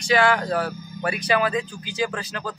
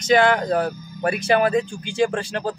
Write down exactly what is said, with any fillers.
परीक्षा परीक्षामध्ये चुकीचे प्रश्नपत्र